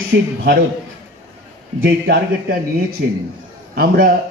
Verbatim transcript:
বিকশিত ভারত যে টার্গেটটা নিয়েছেন আমরা